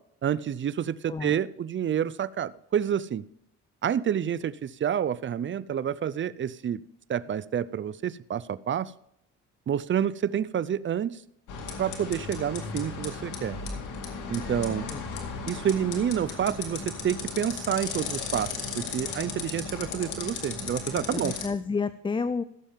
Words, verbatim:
Antes disso, você precisa Claro. ter o dinheiro sacado, coisas assim. A inteligência artificial, a ferramenta, ela vai fazer esse step by step pra você, esse passo a passo, mostrando o que você tem que fazer antes pra poder chegar no fim que você quer. Então, isso elimina o fato de você ter que pensar em todos os passos, porque a inteligência já vai fazer isso pra você. Ela vai fazer: "Ah, tá Você bom". vai trazer até o